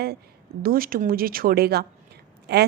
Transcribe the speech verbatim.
दुष्ट मुझे छोड़ेगा।